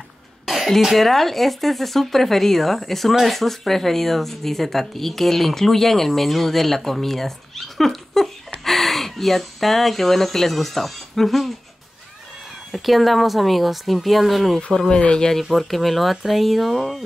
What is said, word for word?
Literal, este es su preferido. Es uno de sus preferidos, dice Tati. Y que lo incluya en el menú de la comida. Y ya está, qué bueno que les gustó. Aquí andamos, amigos, limpiando el uniforme de Yari porque me lo ha traído